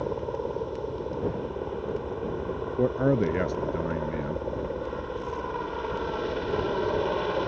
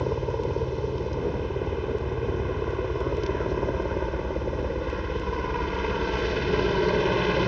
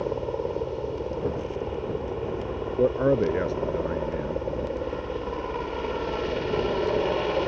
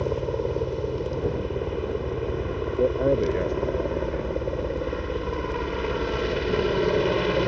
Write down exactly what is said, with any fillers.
What are they?